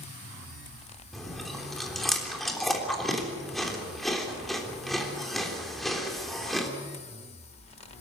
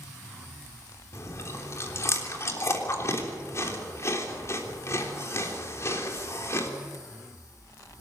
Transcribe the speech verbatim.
(no speech)